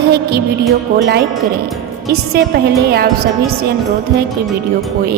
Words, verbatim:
है कि वीडियो को लाइक करें। इससे पहले आप सभी से अनुरोध है कि वीडियो को